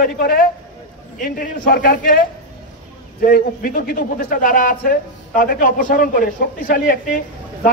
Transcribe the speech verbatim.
তৈরি করে ইন্টারিম সরকারকে যে বিতর্কিত উপদেষ্টা যারা আছে তাদেরকে অপসারণ করে শক্তিশালী একটি